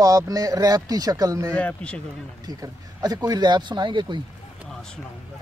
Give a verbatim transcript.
आपने रैप की शक्ल में रैप की शक्ल में ठीक है। अच्छा कोई रैप सुनाएंगे कोई? हाँ सुनाऊंगा।